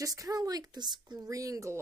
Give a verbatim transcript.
just kind of like this green glow.